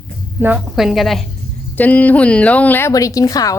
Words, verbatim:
เนาะเพิ่นก็ได้จนหุ่นลงแล้วบ่ได้กินข้าว